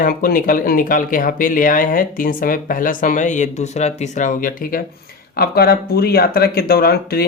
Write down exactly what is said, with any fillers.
हमको निकाल निकाल के यहाँ पे ले आए हैं तीन समय, पहला समय, ये दूसरा, तीसरा हो गया। ठीक है, अब कह रहा है पूरी यात्रा के दौरान ट्रेन